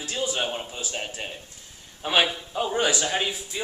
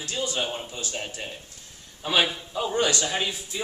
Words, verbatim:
deals that I want to post that day. I'm like, oh, really? So how do you feel